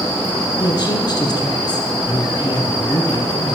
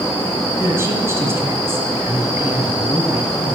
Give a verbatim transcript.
The changed his dress and appeared in the movie.